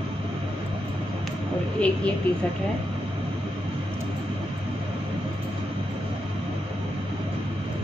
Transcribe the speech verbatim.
और एक ये टी शर्ट है।